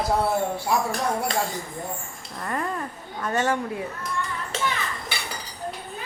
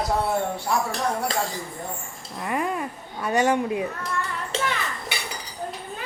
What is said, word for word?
சாப்பிடணும் அதெல்லாம் காசு இல்லையா? அதெல்லாம் முடியாது.